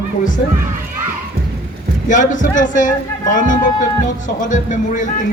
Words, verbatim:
কৰিছে। ইয়াৰ পিছতে আছে বাৰ নম্বৰ পেটনত সহদেৱ মেমৰিয়েল